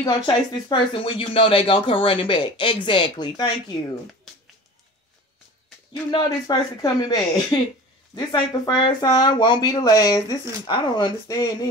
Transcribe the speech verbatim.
You gonna chase this person when you know they gonna come running back. Exactly. Thank you. You know this person coming back. This ain't the first time. Won't be the last. This is, I don't understand this.